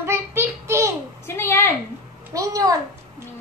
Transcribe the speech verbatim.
Number fifteen. Sino yan? Minion.